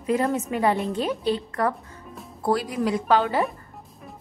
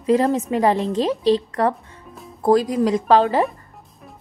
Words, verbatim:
फिर हम इसमें डालेंगे एक कप कोई भी मिल्क पाउडर